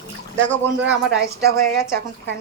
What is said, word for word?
দেখো বন্ধুরা, আমার রাইসটা হয়ে গেছে, এখন